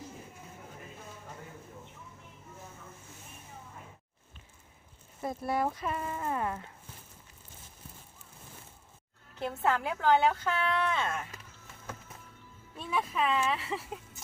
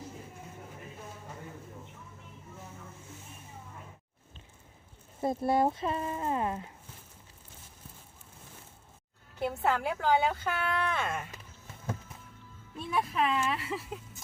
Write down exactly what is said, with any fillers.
เสร็จแล้วค่ะเข็มสามเรียบร้อยแล้วค่ะนี่นะคะ